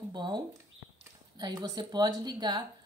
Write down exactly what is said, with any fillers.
bom. Aí você pode ligar